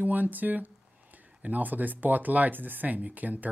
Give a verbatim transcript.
you want to. And also the spotlight is the same. You can turn